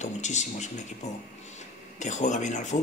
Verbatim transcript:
muchísimo, es un equipo que juega bien al fútbol.